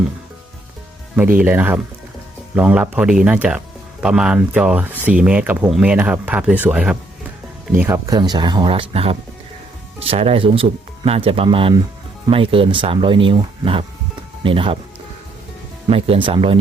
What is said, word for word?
ไม่ดีเลยนะครับรองรับพอดีน่าจะประมาณจอสี่เมตรกับหกเมตรนะครับภาพสวยๆครับนี่ครับเครื่องฉายฮอรัสนะครับใช้ได้สูงสุดน่าจะประมาณไม่เกินสามร้อยนิ้วนะครับนี่นะครับไม่เกินสามร้อย